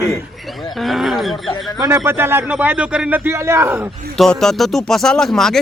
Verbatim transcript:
મને પચાસ લાખ નો વાયદો કરી નથી આલ્યા. તો તો તું પચાસ લાખ માગે